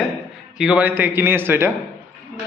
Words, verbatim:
কি গো বাড়ি থেকে কিনে এসছো এটা?